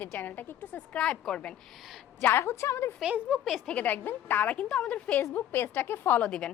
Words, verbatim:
চ্যানেলটাকে একটু সাবস্ক্রাইব করবেন। যারা হচ্ছে আমাদের ফেসবুক পেজ থেকে দেখবেন তারা কিন্তু আমাদের ফেসবুক পেজটাকে ফলো দিবেন।